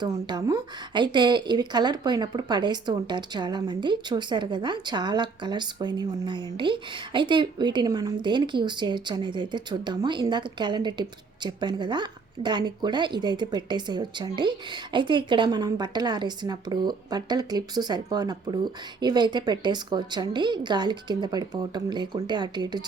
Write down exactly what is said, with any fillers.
చేస్తూ ఉంటాము. అయితే ఇవి కలర్ పోయినప్పుడు పడేస్తూ ఉంటారు చాలామంది. చూశారు కదా, చాలా కలర్స్ పోయినవి ఉన్నాయండి. అయితే వీటిని మనం దేనికి యూస్ చేయొచ్చు అనేది అయితే చూద్దాము. ఇందాక క్యాలెండర్ టిప్ చెప్పాను కదా, దానికి కూడా ఇదైతే పెట్టేసేయొచ్చండి. అయితే ఇక్కడ మనం బట్టలు ఆరేసినప్పుడు, బట్టల క్లిప్స్ సరిపోనప్పుడు ఇవైతే పెట్టేసుకోవచ్చండి. గాలికి కింద పడిపోవటం, లేకుంటే అటు ఇటు